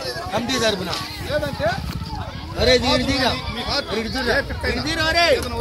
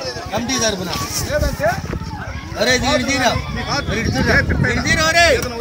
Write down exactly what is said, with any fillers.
committee తరపున అరే